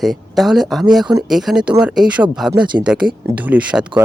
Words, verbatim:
তাহলে আমি এখন এখানে তোমার এই সব ভাবনা চিন্তাকে ধুলিস্যাৎ করা